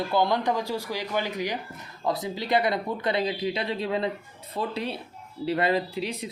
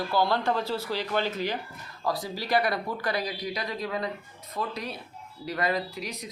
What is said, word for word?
तो कॉमन था बच्चों, उसको एक बार लिख लीजिए। अब सिंपली क्या करें, पुट करेंगे थीटा जो गिवन है फोर्टी डिवाइड बाई थ्री